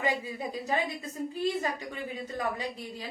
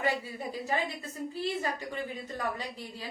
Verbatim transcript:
Like দিতে থাকেন, যারা দেখতেছেন প্লিজ একটা করে ভিডিওতে লাভ লাইক দিয়ে দিন।